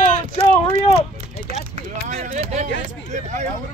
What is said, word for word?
Joe, hurry up! Hey, Gatsby. Gatsby.